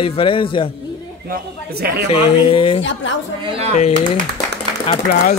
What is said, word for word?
diferencia. No, ¿en serio, sí. Mami? Aplausos. Sí. Aplausos.